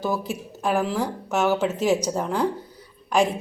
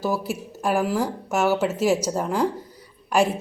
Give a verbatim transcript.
തൂക്കി അളന്ന് പാകപ്പെടുത്തി വെച്ചതാണ്. അരി